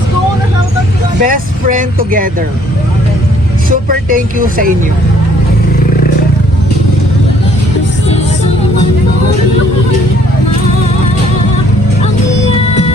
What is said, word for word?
Best friend together. Super thank you sa inyo.